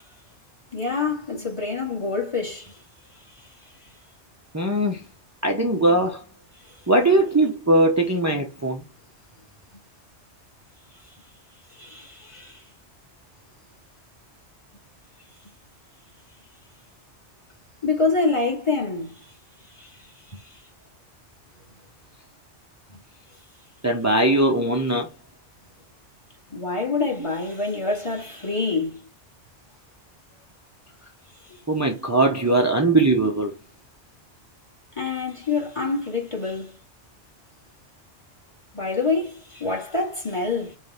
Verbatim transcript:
Yeah, it's a brain of goldfish. Hmm. I think. Uh, why do you keep uh, taking my headphone? Because I like them. Then buy your own. Uh, Why would I buy when yours are free? oh my God, you are unbelievable. And you're unpredictable. By the way, what's that smell?